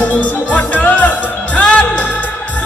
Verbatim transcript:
สุขคนเดิม